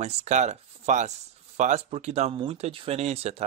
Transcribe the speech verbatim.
Mas, cara, faz. Faz porque dá muita diferença, tá?